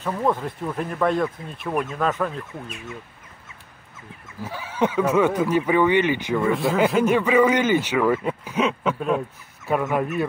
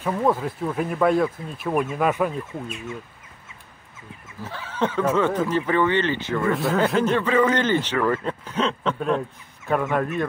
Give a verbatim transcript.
В этом возрасте уже не боятся ничего, ни ножа, ни хуя. Ну это не преувеличивай, не преувеличивай. Блядь, коронавирус.